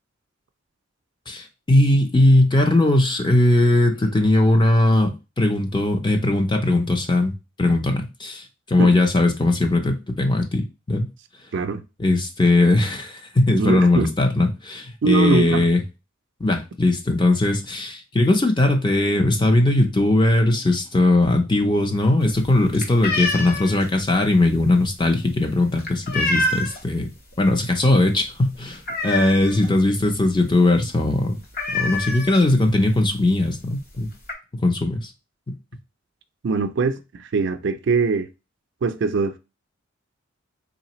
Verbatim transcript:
Y, y Carlos, eh, te tenía una pregunto, eh, pregunta preguntosa, preguntona. Como ya sabes, como siempre te, te tengo a ti, ¿no? Claro. Este, espero no molestar, ¿no? No, nunca. Eh, Va, listo. Entonces, quería consultarte. Estaba viendo YouTubers, esto, antiguos, ¿no? Esto con esto de que Fernanfloo se va a casar y me dio una nostalgia y quería preguntarte si tú has visto este. Bueno, se casó, de hecho. Eh, si tú has visto estos YouTubers o, o no sé qué creadores de contenido consumías, ¿no? O consumes. Bueno, pues fíjate que, pues que eso